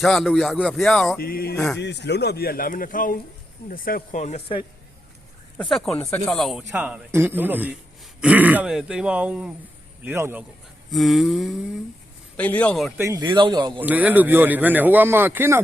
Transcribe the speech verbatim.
ချလို့ရအခုဖေရောဒီဒီလုံးတော်ပြည်ကလာမနှစ်ထောင်နှစ်ဆယ်ခွန်နှစ်ဆယ်နှစ်ဆယ်ခွန်နှစ်ဆယ်ခြောက်လောက်ကိုချရတယ်လုံးတော်ပြည်ချမယ်တိမ်ပေါင်းလေးထောင်ကျော်ကုန်อืมတိမ်လေးထောင်ဆိုတော့တိမ်လေးထောင်ကျော်ကုန်အဲ့လိုပြောလေဘယ်နဲ့ဟိုကမှခင်း